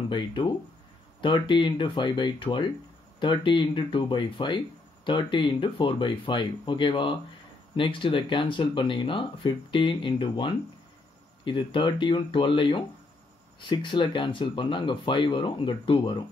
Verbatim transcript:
by two, thirty into five by twelve, thirty into two by five, thirty into four by five. Okay va? Next the cancel pannina fifteen into one. This thirty and twelve six la cancel panna anga five varum anga two varum.